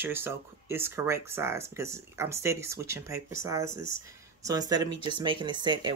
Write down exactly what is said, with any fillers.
sure so it's correct size, because I'm steady switching paper sizes. So instead of me just making it set at